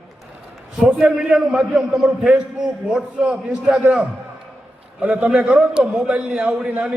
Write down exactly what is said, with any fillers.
social મીડિયાનું માધ્યમ તમારું Facebook, WhatsApp, Instagram અને તમે કરો તો મોબાઈલની આવડી નાની